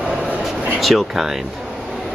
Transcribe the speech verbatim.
Chill kind.